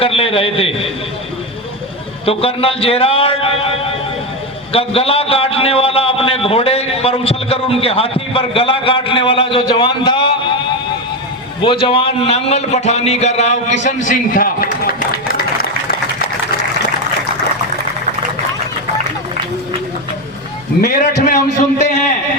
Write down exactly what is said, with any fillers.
कर ले रहे थे तो कर्नल जेराल्ड का गला काटने वाला अपने घोड़े पर उछलकर उनके हाथी पर गला काटने वाला जो जवान था वो जवान नांगल पठानी का राव किशन सिंह था। मेरठ में हम सुनते हैं